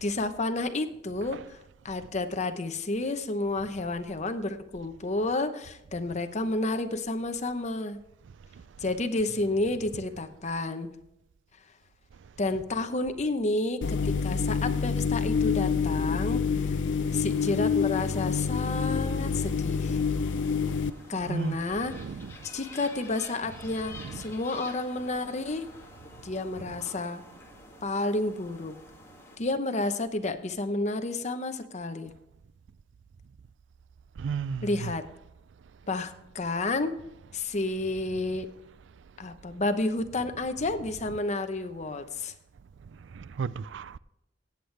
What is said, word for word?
Di savana itu ada tradisi semua hewan-hewan berkumpul dan mereka menari bersama-sama. Jadi di sini diceritakan. Dan tahun ini ketika saat pesta itu datang, si Jirat merasa sangat sedih. Karena jika tiba saatnya semua orang menari, dia merasa paling buruk. Dia merasa tidak bisa menari sama sekali. Hmm. Lihat, bahkan si apa, babi hutan aja bisa menari waltz. Waduh.